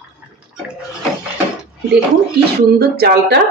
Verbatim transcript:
দেখুন কি সুন্দর চালটা